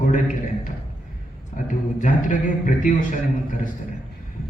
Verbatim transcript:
ಗೋಡೆಕೆರೆ ಅಂತ. ಅದು ಜಾತ್ರೆಗೆ ಪ್ರತಿ ವರ್ಷ ನಿಮ್ಮನ್ನು ಕರೆಸ್ತಾರೆ.